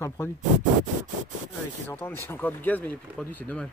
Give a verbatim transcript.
un produit. Avec les ententes, j'ai encore du gaz, mais il n'y a plus de produit, c'est dommage.